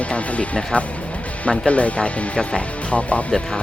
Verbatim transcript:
ในการผลิตนะครับมันก็เลยกลายเป็นกระแส Talk of the Town